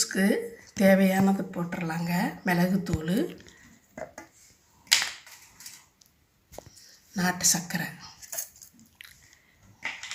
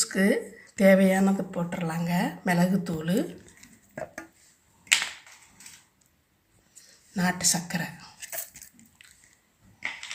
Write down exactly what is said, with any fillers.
க்கு தேவையானது போட்டுடலாங்க. மிளகுத்தூள், நாட்டு சர்க்கரை,